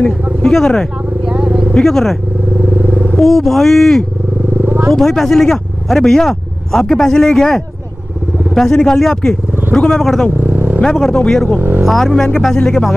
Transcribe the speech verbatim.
ये क्या कर रहा है, ये क्या कर रहा है? ओ भाई, ओ भाई पैसे ले गया। अरे भैया आपके पैसे ले गया है, पैसे निकाल लिया आपके। रुको मैं पकड़ता हूँ, मैं पकड़ता हूँ भैया, रुको। आर्मी मैन के पैसे लेके भागा।